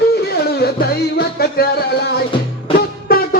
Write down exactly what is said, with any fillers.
ದೈವ ಕಚರಲಾಯಿ